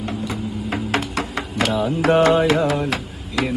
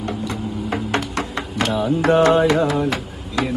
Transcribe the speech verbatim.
ഭ്രാന്തായാൽ